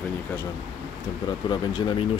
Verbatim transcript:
Wynika, że temperatura będzie na minusie.